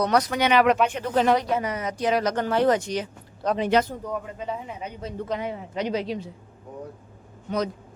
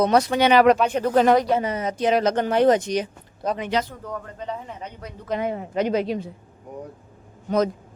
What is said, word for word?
મસ્ત મજાના આપણે પાછા દુકાન આવી ગયા ને અત્યારે લગ્નમાં આવ્યા છીએ તો આપણે જાશું તો આપણે પહેલા હે ને રાજુભાઈની દુકાન આવ્યા. રાજુભાઈ કેમ છે? મોજ.